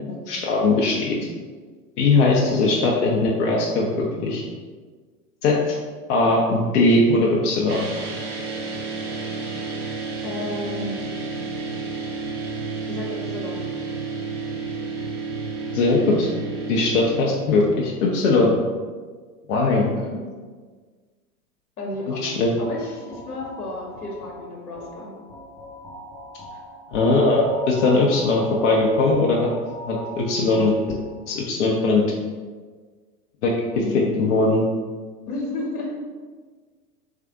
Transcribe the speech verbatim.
Buchstaben besteht. Wie heißt diese Stadt in Nebraska wirklich? Z, A, D oder Y? Ähm, ich sage Y. Sehr gut. Die Stadt heißt wirklich Y. Wow, Also nicht ja. schlecht. Aber ich, ich war vor vier Tagen in Nebraska. Ah, bist du an Y vorbeigekommen oder hat, hat Y, ist Y von den weggefickt worden?